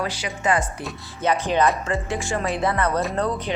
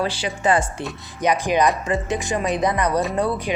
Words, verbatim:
आवश्यकता असते. या खेळात प्रत्यक्ष मैदानावर नऊ खेळ